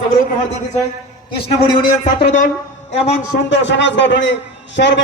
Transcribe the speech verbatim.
উপহার দিতে চাই কৃষ্ণপুর ইউনিয়ন ছাত্র দল এমন সুন্দর সমাজ গঠনে সর্ব